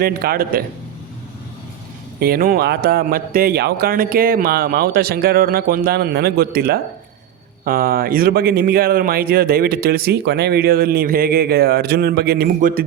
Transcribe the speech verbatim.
Accident ಕಾಡುತ್ತೆ. ಏನು ಆತ ಮತ್ತೆ ಯಾವ ಕಾರಣಕ್ಕೆ ಮಾ ಮಾವುತ ಶಂಕರ್ ಅವ್ರನ್ನ ಕೊಂದ ಅನ್ನೋದು ನನಗೆ ಗೊತ್ತಿಲ್ಲ. ಇದ್ರ ಬಗ್ಗೆ ನಿಮಗಾರಾದ್ರೂ ಮಾಹಿತಿ ಇದೆ ದಯವಿಟ್ಟು ತಿಳಿಸಿ. ಕೊನೆ ವೀಡಿಯೋದಲ್ಲಿ ನೀವು ಹೇಗೆ ಅರ್ಜುನನ ಬಗ್ಗೆ ನಿಮಗೆ ಗೊತ್ತಿದ್ದು